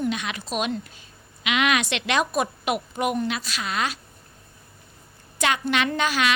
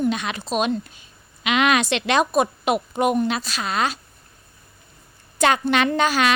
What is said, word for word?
นะคะทุกคนอ่าเสร็จแล้วกดตกลงนะคะจากนั้นนะคะ